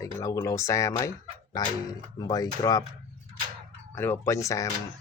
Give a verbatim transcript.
lâu lâu xa mấy đây bày crop anh mà pin xàm